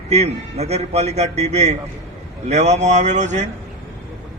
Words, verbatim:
Team નગરપાલિકા ટીમે લેવામાં આવેલો છે।